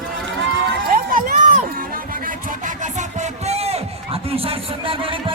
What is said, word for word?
छोटा कसा पडतो अतिशय सुंदर